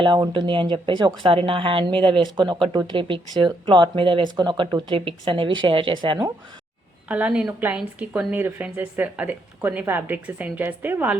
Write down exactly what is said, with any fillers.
ఎలా ఉంటుంది అని చెప్పేసి ఒకసారి నా హ్యాండ్ మీద వేసుకొని ఒక టూ త్రీ పిక్స్, క్లాత్ మీద వేసుకొని ఒక టూ త్రీ పిక్స్ అనేవి షేర్ చేశాను. అలా నేను క్లయింట్స్కి కొన్ని రిఫరెన్సెస్ అదే కొన్ని ఫ్యాబ్రిక్స్ సెండ్ చేస్తే వాళ్ళు